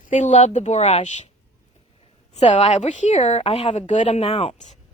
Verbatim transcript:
They love the borage. So I, over here, I have a good amount